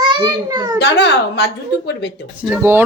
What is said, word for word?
দাঁড়াও, মা জুতো পরবে তো।